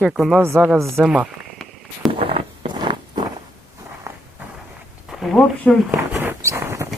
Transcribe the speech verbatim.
Як у нас зараз зима. В общем,